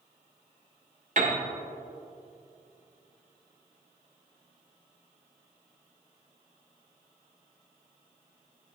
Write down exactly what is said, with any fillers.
(no speech)